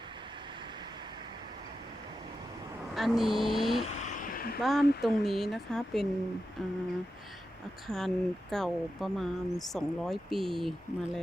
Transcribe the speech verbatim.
อันนี้บ้านตรงนี้นะคะเป็นอาคารเก่าประมาณสองร้อยปีมาแล้ว